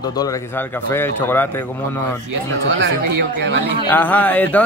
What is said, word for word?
Dos dólares quizás el café, el chocolate, como unos... diez dólares, que yo que valí. Ajá, entonces...